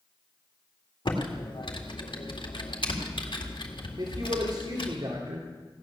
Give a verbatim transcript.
If you will excuse me, Doctor